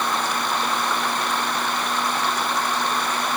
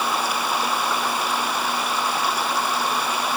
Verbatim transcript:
(no speech)